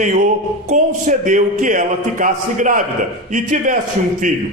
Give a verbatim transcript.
O Senhor concedeu que ela ficasse grávida e tivesse um filho.